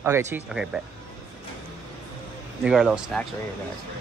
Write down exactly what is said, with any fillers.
Okay, cheese. Okay, bet. You got our little snacks right here, guys.